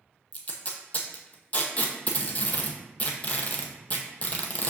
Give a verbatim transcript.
(no speech)